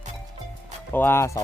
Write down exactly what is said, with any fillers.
เพราะว่าเสา